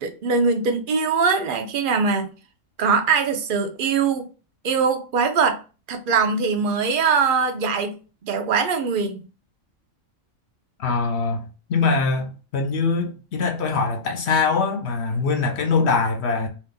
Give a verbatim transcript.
Lời nguyền tình yêu á, là khi nào mà có ai thật sự yêu yêu quái vật thật lòng thì mới ờ, giải giải quả lời nguyền. Ờ, nhưng mà hình như ý là tôi hỏi là tại sao á mà Nguyên là cái nô đài và